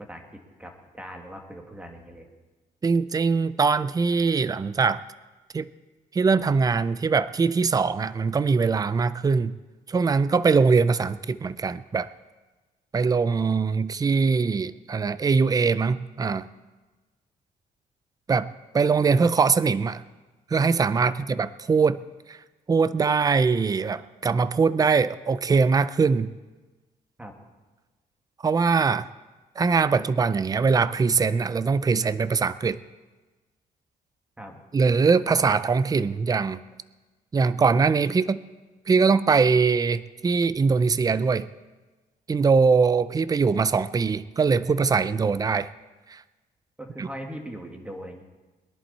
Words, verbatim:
ภาษาอังกฤษกับอาจารย์หรือว่าคุยกับเพื่อนอะไรอย่างเงี้ยเลยจริงๆตอนที่หลังจากที่ที่เริ่มทำงานที่แบบที่ที่สองอ่ะมันก็มีเวลามากขึ้นช่วงนั้นก็ไปโรงเรียนภาษาอังกฤษเหมือนกันแบบไปลงที่อะไร เอ ยู เอ มั้งอ่าแบบไปโรงเรียนเพื่อเคาะสนิมอ่ะเพื่อให้สามารถที่จะแบบพูดพูดได้แบบกลับมาพูดได้โอเคมากขึ้น ครับเพราะว่าถ้างานปัจจุบันอย่างเงี้ยเวลาพรีเซนต์อ่ะเราต้องพรีเซนต์เป็นภาษาอังกฤษครับหรือภาษาท้องถิ่นอย่างอย่างก่อนหน้านี้พี่ก็พี่ก็ต้องไปที่อินโดนีเซียด้วยอินโดพี่ไปอยู่มาสองปีก็เลยพูดภาษาอินโดได้ก็คือเขาให้พี่ไปอยู่อินโดอะไรอย่างงี้